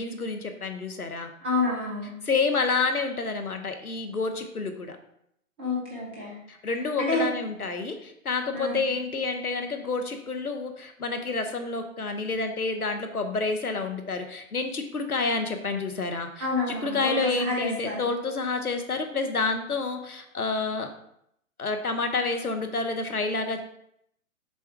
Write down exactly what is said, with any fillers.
Beans గురించి చెప్పాను చూసారా? అవునవును. సేమ్ అలానే ఉంటదనమాట ఈ గోరుచిక్కుళ్ళు కూడా. ఓకే. ఓకే. రెండు అంటే ఒకలానే ఉంటాయి. ఆ! కాకపోతే ఏంటి అంటే గనక గోరుచిక్కుళ్ళు మనకి రసంలోకి కానీ, లేదంటే దాంట్లో కొబ్బరేసి అలా వండుతారు. నేను చిక్కుడుకాయ అని చెప్పాను చూసారా? అవునవును. చిక్కుడుకాయలో తోలుతో సహా ఏంటి అంటే చేస్తారు. తోలుతో సహా చేస్తారు. ప్లస్ దాంతో ఆహ్, ఆహ్, టమాటా వేసి వండుతారు. లేదా ఫ్రైలాగా